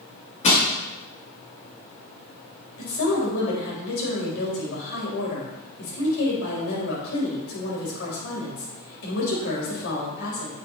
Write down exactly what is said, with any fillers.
That some of the women had literary ability of a high order is indicated by a letter of Pliny to one of his correspondents, in which occurs the following passage.